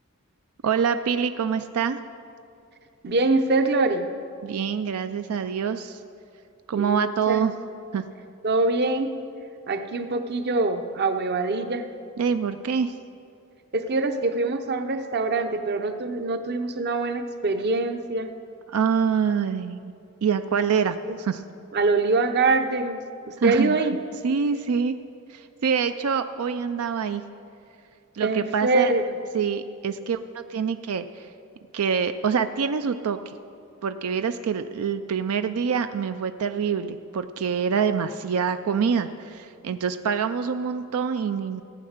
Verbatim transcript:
Hola Pili, ¿cómo está? Bien, ¿y usted, Glory? Bien, gracias a Dios. Qué ¿Cómo va dicha. todo? ¿Todo bien? Aquí un poquillo ahuevadilla. ¿Y por qué? Es que es que fuimos a un restaurante, pero no, tu- no tuvimos una buena experiencia. Ay, ¿y a cuál era? Al Oliva Garden. ¿Usted ha ido ahí? Sí, sí. Sí, de hecho, hoy andaba ahí. Lo que En pasa, serio. sí, es que uno tiene que, que, o sea, tiene su toque, porque vieras que el, el primer día me fue terrible, porque era demasiada comida. Entonces pagamos un montón y ni-